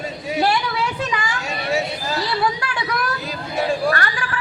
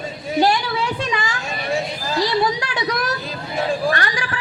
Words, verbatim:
నేను వేసిన ఈ ముందడుగు ఆంధ్రప్రదేశ్